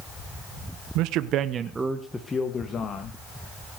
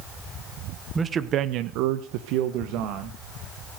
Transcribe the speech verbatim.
Mister Benyon urged the fielders on.